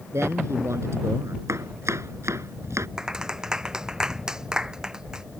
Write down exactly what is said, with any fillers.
Then we wanted to go